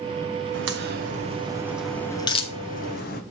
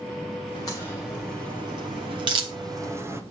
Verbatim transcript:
(no speech)